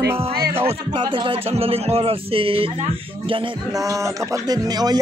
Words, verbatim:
Makausap natin kahit sandaling oras si Janet na kapatid ni Oya.